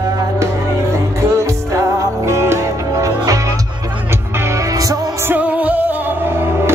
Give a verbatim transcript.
Anything could stop me.